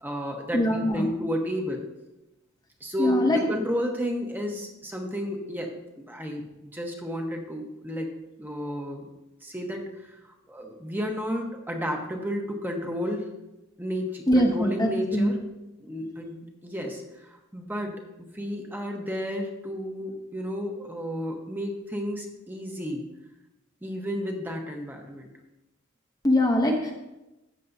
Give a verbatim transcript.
uh, that we Yeah, bring to a table. yeah, So the like control thing is something, yeah, I just wanted to like uh, say that uh, we are not adaptable to control nature, yes, controlling nature. exactly. N- uh, yes, but we are there to, you know, uh, make things easy even with that environment. Yeah, like